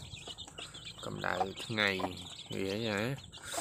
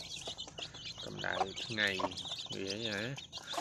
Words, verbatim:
Cầm đợi ngày gì vậy nhỉ?